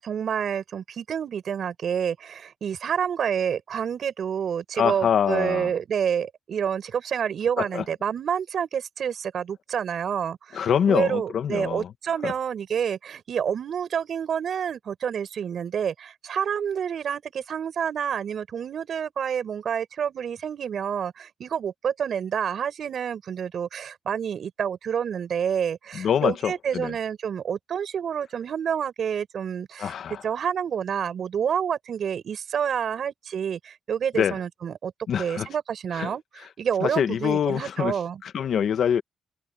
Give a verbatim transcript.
정말 좀 비등비등하게 이 사람과의 관계도 아하. 직업을 네 이런 직업 생활을 이어가는 데 만만치 않게 스트레스가 높잖아요. 그럼요, 의외로 네 그럼요. 어쩌면 이게 이 업무적인 거는 버텨낼 수 있는데 사람들이랑 특히 상사나 아니면 동료들과의 뭔가의 트러블이 생기면 "이거 못 버텨낸다." 하시는 분들도 많이 있다고 들었는데 너무 여기에 많죠. 네네. 대해서는 좀 어떤 식으로 좀 현명하게 좀 아하. 대처하는 거나 뭐 노하우 같은 게 있어야 할지 여기에 네. 대해서는 좀 어떻게 생각하시나요? 이게 어려운 사실 이 부분이긴 부분은 하죠. 그럼요. 이게 사실